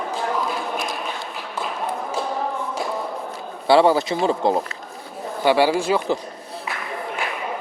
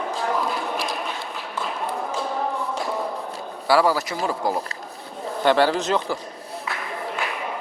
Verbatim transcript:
Qarabağda kim vurub qolu? Xəbəriniz yoxdur.